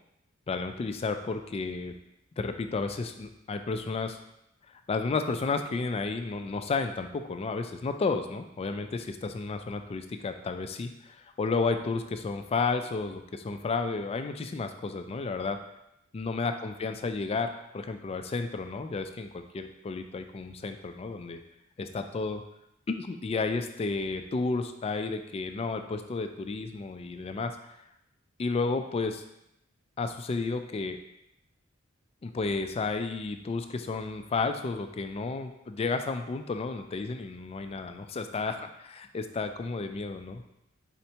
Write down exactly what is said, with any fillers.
para no utilizar porque, te repito, a veces hay personas, las mismas personas que vienen ahí no, no saben tampoco, ¿no? A veces, no todos, ¿no? Obviamente si estás en una zona turística tal vez sí, o luego hay tours que son falsos, o que son fraude, hay muchísimas cosas, ¿no? Y la verdad no me da confianza llegar, por ejemplo, al centro, ¿no? Ya ves que en cualquier pueblito hay como un centro, ¿no? Donde está todo. Y hay este tours, hay de que no, el puesto de turismo y demás. Y luego, pues, ha sucedido que, pues, hay tours que son falsos o que no llegas a un punto, ¿no? Donde te dicen y no hay nada, ¿no? O sea, está, está como de miedo, ¿no?